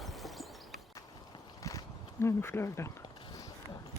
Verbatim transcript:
Nu flög den.